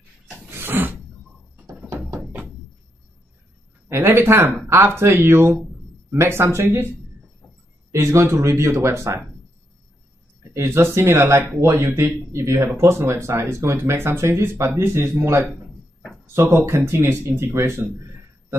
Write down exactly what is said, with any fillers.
And every time after you make some changes, it's going to rebuild the website. It's just similar like what you did if you have a personal website. It's going to make some changes, but this is more like so-called continuous integration.